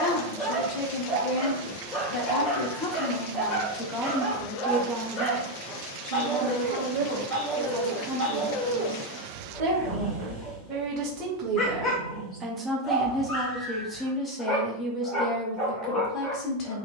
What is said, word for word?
There, very distinctly there, and something in his attitude seemed to say that he was there with a complex intent